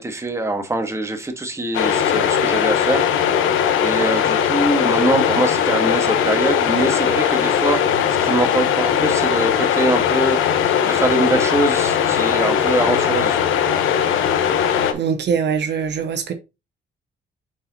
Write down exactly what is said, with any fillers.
J'ai fait, enfin, j'ai fait tout ce, qui, ce que j'avais à faire. Et euh, du coup, maintenant, pour moi, c'est terminé cette période. Mais c'est vrai que des fois, ce qui m'emporte encore plus, c'est le côté un peu de faire de nouvelles choses, qui est un peu aventureuse. Ok, ouais, je, je vois ce que